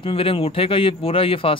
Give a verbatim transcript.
में मेरे अंगूठे का ये पूरा ये फासला